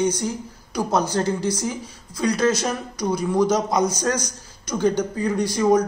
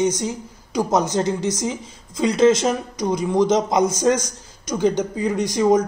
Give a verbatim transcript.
A C to pulsating D C, filtration to remove the pulses to get the pure D C voltage.